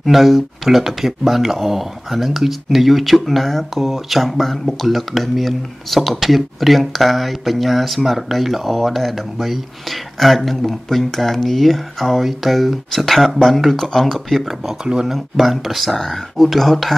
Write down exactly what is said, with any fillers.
nơiផលិតភាពបានល្អអាហ្នឹងគឺនយោជកណាក៏ចង់បានបុគ្គលិកដែលមានសុខភាពរាងកាយបញ្ញាស្មារតីល្អដែរដើម្បីអាចនឹងបំពេញការងារឲ្យទៅស្ថាប័នឬក៏អង្គភាពរបស់ខ្លួននឹងបានប្រសើរឧទាហរណ៍ថា